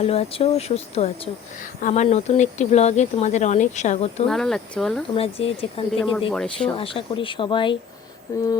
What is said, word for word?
ভালো আছো, সুস্থ আছো। আমার নতুন একটি ব্লগে তোমাদের অনেক স্বাগত। ভালো লাগছে বলো? তোমরা যে যেখান থেকে দেখছো আশা করি সবাই